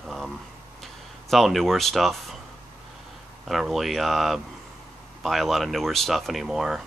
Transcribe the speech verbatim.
Um, it's all newer stuff. I don't really uh, buy a lot of newer stuff anymore.